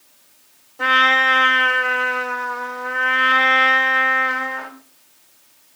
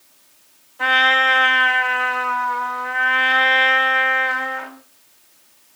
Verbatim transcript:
(no speech)